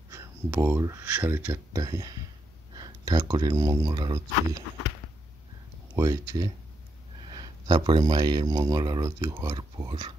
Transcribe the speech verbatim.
ভোর সাড়ে চারটায় ঠাকুরের মঙ্গল আরতি হয়েছে। তারপরে মায়ের মঙ্গল আরতি হওয়ার পর